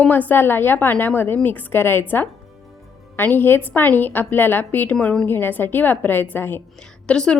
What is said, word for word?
तो मसाला या पाण्यामध्ये मिक्स करायचा आणि हेच पाणी आपल्याला पीठ मळून घेण्यासाठी वापरायचं आहे। तर सुरू